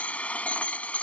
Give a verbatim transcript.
(no speech)